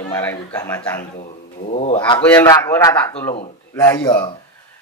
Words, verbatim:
Marang juga macan turu. Aku yang ra kowe ra tak tulung. Lah iya.